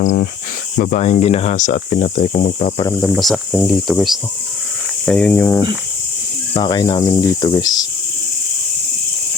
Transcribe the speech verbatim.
Ang babaeng ginahasa at pinatay kung magpaparamdam ba sa akin dito guys, no? Kaya yun yung pakay namin dito guys.